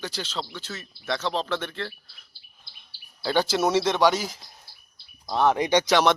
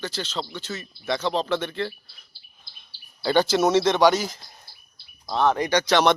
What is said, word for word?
ঘটেছে সব কিছুই দেখাবো আপনাদেরকে। এটা হচ্ছে ননীদের বাড়ি, আর এটা হচ্ছে আমাদের